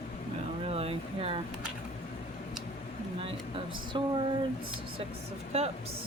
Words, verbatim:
No, really. Here. Knight of Swords, Six of Cups.